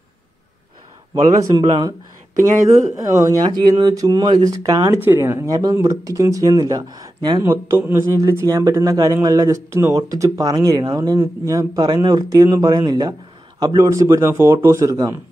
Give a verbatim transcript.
വളരെ സിമ്പിളാണ്. ഇപ്പം ഞാൻ ഇത് ഞാൻ ചെയ്യുന്നത് ചുമ്മാ ജസ്റ്റ് കാണിച്ചു തരികയാണ്. ഞാനിപ്പം വൃത്തിക്കൊന്നും ചെയ്യുന്നില്ല. ഞാൻ മൊത്തം എന്ന് വെച്ചാൽ ഇതിൽ ചെയ്യാൻ പറ്റുന്ന കാര്യങ്ങളെല്ലാം ജസ്റ്റ് ഒന്ന് ഒട്ടിച്ച് പറഞ്ഞു തരികയാണ്. അതുകൊണ്ട് ഞാൻ പറയുന്ന വൃത്തിയൊന്നും പറയുന്നില്ല. അപ്ലോഡ്സിൽ പോയിട്ട് നമുക്ക് ഫോട്ടോസ് എടുക്കാം.